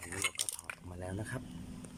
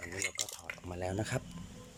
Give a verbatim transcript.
อันนี้เราก็ถอดออกมาแล้วนะครับ